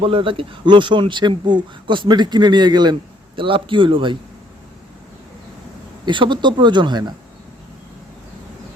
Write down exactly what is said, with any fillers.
বলে এটাকে lotion shampoo cosmetic কিনে নিয়ে গেলেন, লাভ কি হইলো ভাই? এসবের তো প্রয়োজন হয় না।